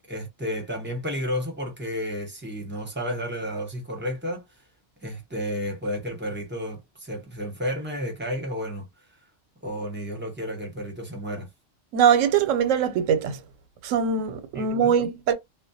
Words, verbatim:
Este, también peligroso porque si no sabes darle la dosis correcta, este, puede que el perrito se, se enferme, decaiga, o bueno, o ni Dios lo quiera que el perrito se muera. No, yo te recomiendo las pipetas. Son ¿Y qué tal muy, son?